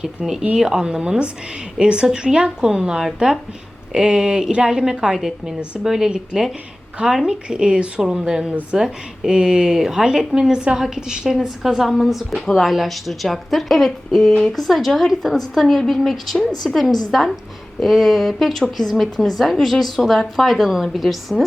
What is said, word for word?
iyi anlamanız, e, satüryen konularda e, ilerleme kaydetmenizi, böylelikle karmik e, sorunlarınızı e, halletmenizi, hak edişlerinizi kazanmanızı kolaylaştıracaktır. Evet, e, kısaca haritanızı tanıyabilmek için sitemizden e, pek çok hizmetimizden ücretsiz olarak faydalanabilirsiniz.